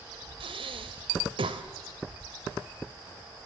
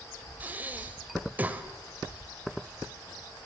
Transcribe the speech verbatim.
(no speech)